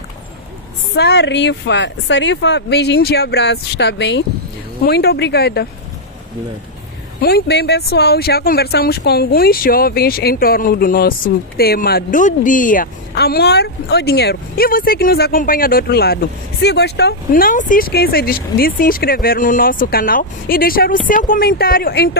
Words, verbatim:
Sarifa. Sarifa, beijinhos e abraços, está bem? Muito obrigada. Muito bem, pessoal, já conversamos com alguns jovens em torno do nosso tema do dia: amor ou dinheiro? E você que nos acompanha do outro lado, se gostou, não se esqueça de, de se inscrever no nosso canal e deixar o seu comentário em torno